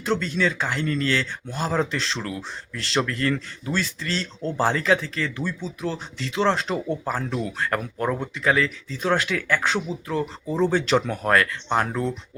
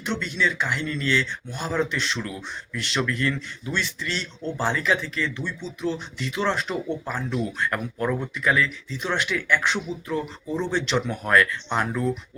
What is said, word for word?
পুত্রবিহীনের কাহিনী নিয়ে মহাভারতের শুরু। বিশ্ববিহীন দুই স্ত্রী ও বালিকা থেকে দুই পুত্র ধৃতরাষ্ট্র ও পাণ্ডু, এবং পরবর্তীকালে ধৃতরাষ্ট্রের একশো পুত্র কৌরবের জন্ম হয়। পাণ্ডু